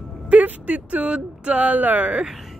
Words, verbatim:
fifty-two dollars.